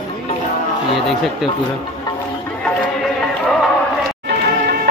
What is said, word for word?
ये देख सकते हो पूरा।